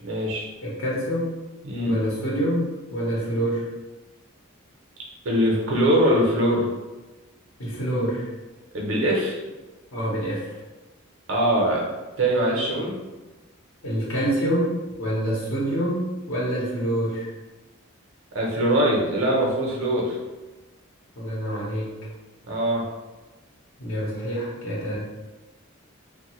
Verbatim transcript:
ماشي. الكالسيوم ولا امم الصوديوم ولا الفلور؟ الكلور ولا الفلور؟ الفلور. بالاف. اه، بالاف. اه تاني معلش اقول. الكالسيوم ولا الصوديوم ولا الفلور؟ الفلورايد، لا المفروض فلور. الله ينور عليك. اه. إجابة صحيحة كده.